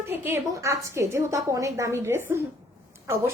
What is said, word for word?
থেকে এবং আজকে যেহেতু আপু অনেক দামি ড্রেস অবশ্যই